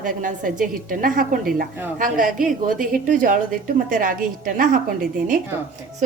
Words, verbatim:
ಹಾಗಾಗಿ ನಾನು ಸಜ್ಜೆ ಹಿಟ್ಟನ್ನ ಹಾಕೊಂಡಿಲ್ಲ. ಹಾಗಾಗಿ ಗೋಧಿ ಹಿಟ್ಟು, ಜೋಳದ ಹಿಟ್ಟು ಮತ್ತೆ ರಾಗಿ ಹಿಟ್ಟನ್ನ ಹಾಕೊಂಡಿದ್ದೀನಿ.